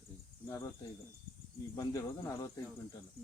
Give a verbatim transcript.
ಅರವತ್ತೈದು ಈಗ ಬಂದಿರೋದು ಅರವತ್ತೈದು ಕ್ವಿಂಟಲ್.